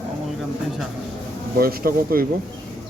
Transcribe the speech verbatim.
অমলকান্তি সাহা। বয়সটা কত হইব?